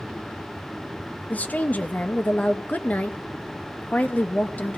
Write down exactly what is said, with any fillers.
The stranger then, with a loud good night, quietly walked out